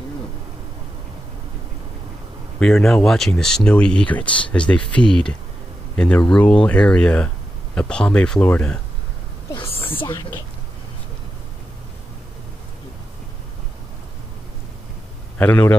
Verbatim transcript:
We are now watching the snowy egrets as they feed in the rural area of Palm Bay, Florida. They suck. I don't know what else